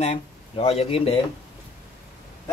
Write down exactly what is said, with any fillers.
em. Rồi giờ ghim điện.